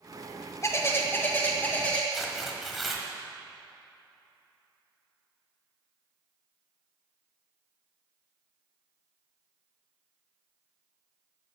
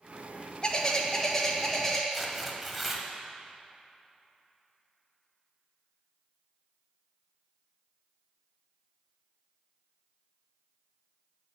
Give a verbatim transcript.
(no speech)